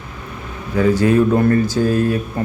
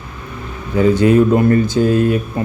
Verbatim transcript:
જ્યારે જેયુ ડોમિલ છે એ એક